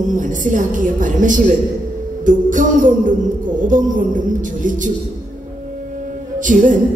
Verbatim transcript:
മനസ്സിലാക്കിയ പരമശിവൻ ദുഃഖം കൊണ്ടും കോപം കൊണ്ടും ജ്വലിച്ചു. ശിവൻ